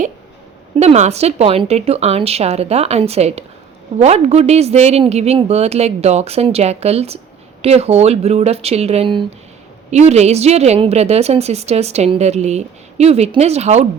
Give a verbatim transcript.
The master pointed to Aunt Sharada and said, "What good is there in giving birth like dogs and jackals to a whole brood of children? You raised your young brothers and sisters tenderly. You witnessed how